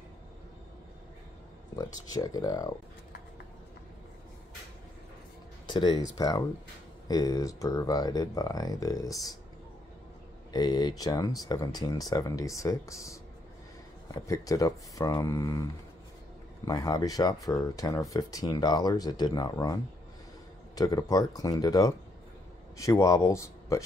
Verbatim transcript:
Let's check it out. Today's power is provided by this A H M seventeen seventy-six. I picked it up from my hobby shop for ten or fifteen dollars. It did not run. Took it apart, cleaned it up. She wobbles, but